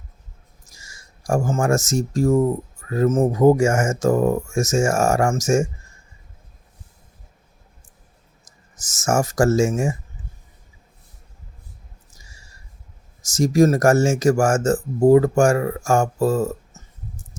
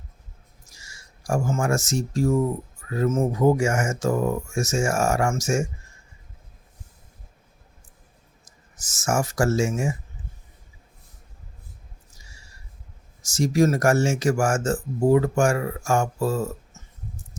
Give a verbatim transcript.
अब हमारा CPU remove हो गया है, तो इसे आराम से साफ कर लेंगे। सीपीयू निकालने के बाद बोर्ड पर आप